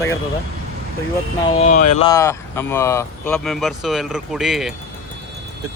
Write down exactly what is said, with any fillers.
ಆಗಿರ್ತದೆ. ಸೊ ಇವತ್ತು ನಾವು ಎಲ್ಲ ನಮ್ಮ ಕ್ಲಬ್ ಮೆಂಬರ್ಸು ಎಲ್ಲರೂ ಕೂಡಿ